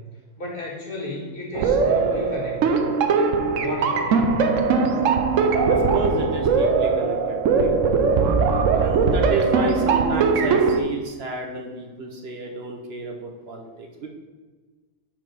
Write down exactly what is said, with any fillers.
but actually it is deeply connected. What do you think? Of course, it is deeply connected to me. And that is why sometimes I feel sad when people say I don't care about politics.